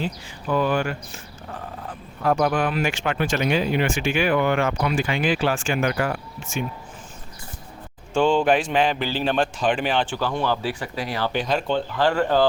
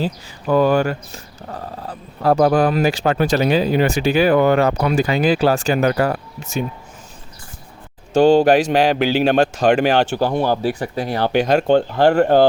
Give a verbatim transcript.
और अब अब हम नेक्स्ट पार्ट में चलेंगे यूनिवर्सिटी के, और आपको हम दिखाएंगे क्लास के अंदर का सीन। तो गाइज़ मैं बिल्डिंग नंबर थर्ड में आ चुका हूँ। आप देख सकते हैं यहाँ पे हर हर